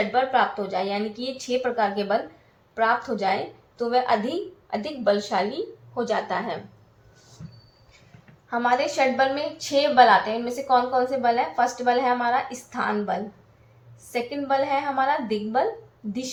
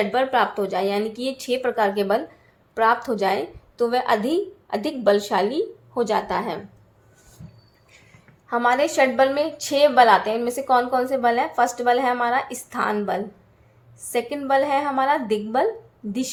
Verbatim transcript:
बल प्राप्त हो जाए, यानी कि ये छह प्रकार के बल प्राप्त हो जाए तो वह अधिक अधिक बलशाली हो जाता है। हमारे षट बल में छह बल आते हैं, इनमें से कौन कौन से बल हैं? फर्स्ट बल है हमारा स्थान बल, सेकंड बल है हमारा दिग्बल, दिशा